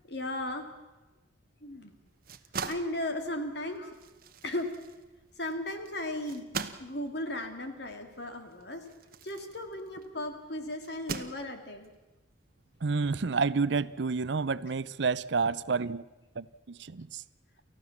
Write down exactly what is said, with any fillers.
Yeah, and uh, sometimes sometimes I Google random trial for hours just to win a pub quizzes I'll never attend. Hmm, I do that too, you know, but makes flashcards for competitions.